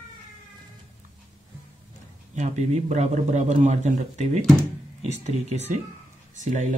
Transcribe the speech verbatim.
यहाँ पे भी बराबर बराबर मार्जिन रखते हुए इस तरीके से सिलाई